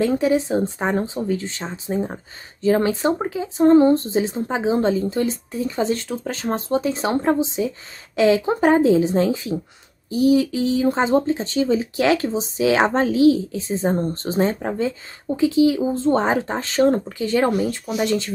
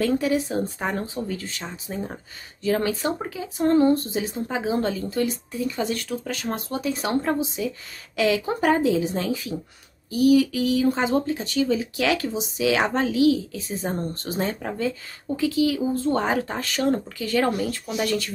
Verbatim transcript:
bem interessantes, tá? Não são vídeos chatos nem nada. Geralmente são porque são anúncios, eles estão pagando ali, então eles têm que fazer de tudo pra chamar a sua atenção pra você é, comprar deles, né? Enfim. E, e, no caso, o aplicativo, ele quer que você avalie esses anúncios, né? Pra ver o que, que o usuário tá achando, porque geralmente, quando a gente